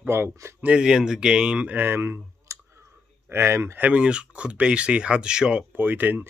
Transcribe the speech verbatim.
well, near the end of the game, um, um, Hemmings could basically had the shot, but he didn't.